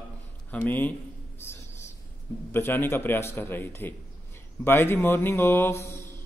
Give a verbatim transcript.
हमें बचाने का प्रयास कर रहे थे। By the morning of